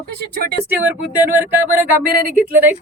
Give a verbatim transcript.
कशी छोटी गोष्टीवर मुद्द्यांवर का बरं गांभीर्याने घेतलं नाही?